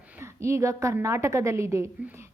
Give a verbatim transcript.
ಈಗ ಕರ್ನಾಟಕದಲ್ಲಿದೆ.